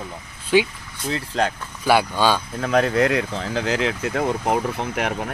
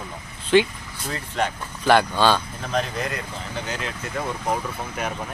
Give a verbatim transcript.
Sweet sweet flag flag ஆ இந்த மாதிரி vary இருக்கும். இந்த வேரி எடுத்துட்டு ஒரு பவுடர் ஃபார்ம் தயார் பண்ண